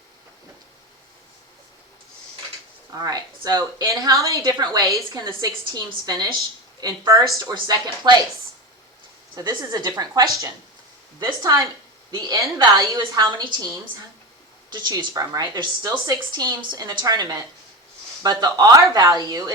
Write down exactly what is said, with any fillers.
All right, so in how many different ways can the six teams finish in first or second place? So this is a different question. This time, the end value is how many teams to choose from, right? There's still six teams in the tournament, but the R value